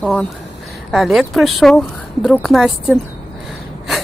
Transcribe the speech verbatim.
Вон, Олег пришел, друг Настин.